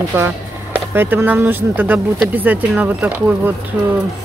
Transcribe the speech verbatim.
Поэтому нам нужно тогда будет обязательно вот такой вот